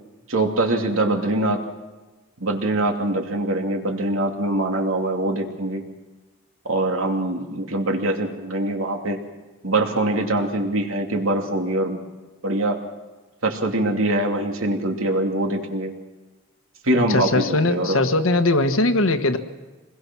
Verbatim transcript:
चोपता से सीधा बद्रीनाथ। बद्रीनाथ हम दर्शन करेंगे, बद्रीनाथ में माना गांव है वो देखेंगे। और हम मतलब बढ़िया से घूमेंगे वहाँ पे। बर्फ होने के चांसेस भी हैं कि बर्फ होगी, और बढ़िया सरस्वती नदी है वहीं से निकलती है भाई, वो देखेंगे। फिर हम अच्छा, वापस सरसों ने आएंगे। और सरस्वती नदी वहीं से निकल रही है केदार?